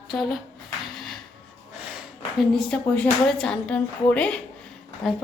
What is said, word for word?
চলো নিচটা পরিষ্কার করে চান টান করে তারপর